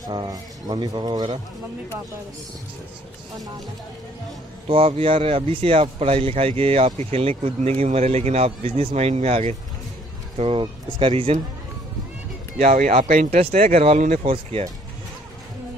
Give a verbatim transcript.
हाँ, mummy papa वगैरह? Mummy papa और नाना। तो आप यार अभी से आप पढ़ाई लिखाई के, आपकी खेलने कूदने की उम्र है, लेकिन आप बिजनेस माइंड में आ गए, तो इसका रीज़न या आपका इंटरेस्ट है या घर वालों ने फोर्स किया है?